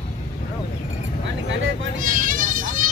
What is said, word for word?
पानी